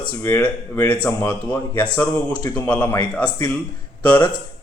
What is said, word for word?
वेळ वेळेचं महत्त्व ह्या सर्व गोष्टी तुम्हाला माहीत असतील तरच